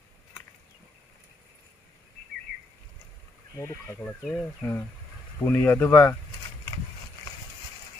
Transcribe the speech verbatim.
모두 가글었지. 응. 분이 야드바.